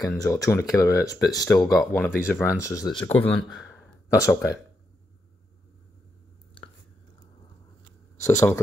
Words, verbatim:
milliseconds or two hundred kilohertz, but still got one of these other answers that's equivalent, that's okay. So let's have a look at